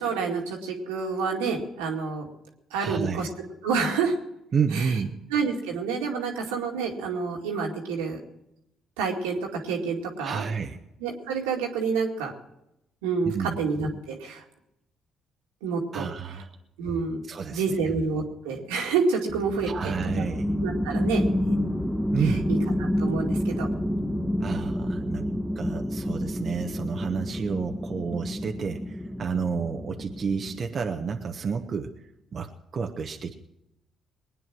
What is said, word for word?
将来の貯蓄はね、あの、あるに越しはい。たことはうんうん。ないですけどね。でもなんかそのね、あの、今できる体験とか経験とか、はい。ね、それが逆になんか、うん、糧うん。になってもっと、ああ、うん、そうですね。人生潤って、貯蓄も増えてとかはい。なったらね、うん。いいかなと思うんですけど。ああ、なんかそうですね、その話をこうしてて、あの、お聞きしてたら、なんかすごくワックワクして